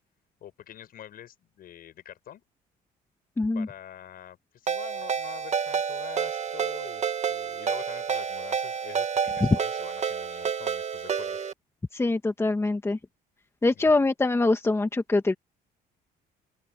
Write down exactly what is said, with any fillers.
o pequeños muebles de, de cartón Ujú. para, pues igual no, no haber tanto gasto, este, y luego también para las mudanzas, esas pequeñas cosas se van haciendo un montón, ¿estás de acuerdo? Sí, totalmente. De hecho, a mí también me gustó mucho que util